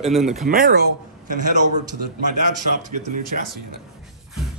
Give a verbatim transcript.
And then the Camaro can head over to the, my dad's shop to get the new chassis in it.